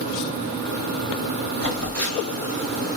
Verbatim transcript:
(no speech)